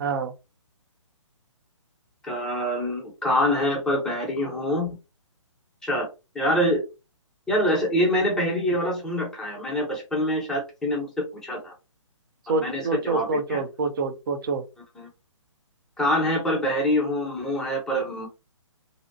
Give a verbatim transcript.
हाँ। कान कान है पर बहरी हूँ। अच्छा यार। यार वैसे ये मैंने पहले ये वाला सुन रखा है, मैंने बचपन में शायद किसी ने मुझसे पूछा था और सोच मैंने इसका सोचो जवाब भी सोचो दिया सोचो सोचो। था। कान है पर बहरी हूँ, मुंह है पर